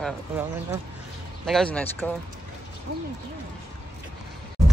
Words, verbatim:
around right now. That guy's a nice car. Oh my god.